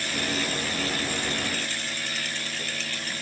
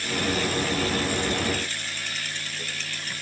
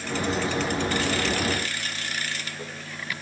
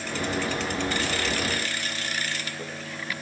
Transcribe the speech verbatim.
(no speech)